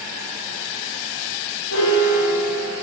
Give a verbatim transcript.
(no speech)